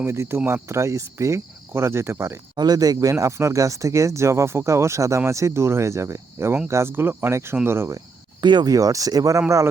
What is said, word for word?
ঋতু মাত্রায় স্প্রে করা যেতে পারে। তাহলে দেখবেন আপনার গাছ থেকে জবা পোকা ও সাদামাছি দূর হয়ে যাবে এবং গাছগুলো অনেক সুন্দর হবে। প্রিয় ভিউয়ার্স, এবার আমরা